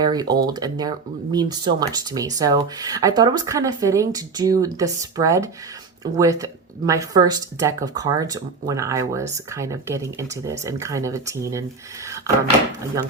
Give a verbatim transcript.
very old and they mean so much to me. So I thought it was kind of fitting to do the spread with my first deck of cards when I was kind of getting into this and kind of a teen and um, a young